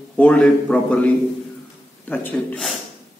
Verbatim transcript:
hold it properly, touch it.